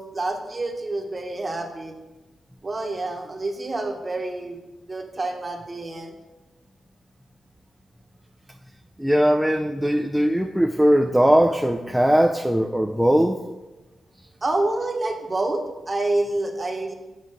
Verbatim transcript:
Last year she was very happy. Well, yeah, at least you have a very good time at the end. Yeah, I mean, do you, do you prefer dogs or cats or, or both? Oh, well, I like both. I, I